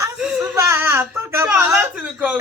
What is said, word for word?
Asma, talk about